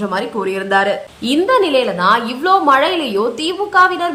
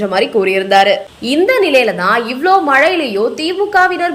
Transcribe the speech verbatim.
மாதிரி கூறியிருந்தாரு. இந்த நிலையில தான் இவ்ளோ மழையிலேயோ திமுகவினர்